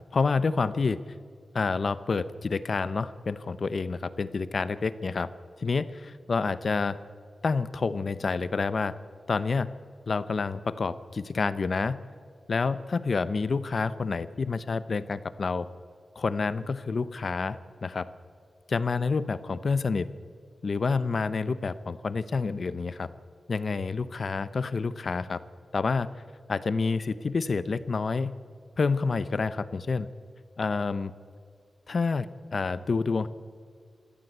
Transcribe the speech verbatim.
เพราะว่าด้วยความที่ อ่า เราเปิดกิจการเนาะ เป็นของตัวเองน่ะครับ เป็นกิจการเล็ก ๆ เงี้ยครับ ทีนี้เราอาจจะตั้งธงในใจเลยก็ได้ว่า ตอนเนี้ยเรากำลังประกอบกิจการอยู่นะ แล้วถ้าเผื่อมีลูกค้าคนไหนที่มาใช้บริการกับเรา คนนั้นก็คือลูกค้านะครับ จะมาในรูปแบบของเพื่อนสนิท หรือว่ามาในรูปแบบของคอนเน็กชันอื่น ๆ อย่างเงี้ยครับ ยังไงลูกค้าก็คือลูกค้าครับ แต่ว่าอาจจะมีสิทธิพิเศษเล็กน้อยเพิ่มเข้ามาอีกก็ได้ครับ อย่างเช่น เอ่อ ถ้า อ่า ดูดวง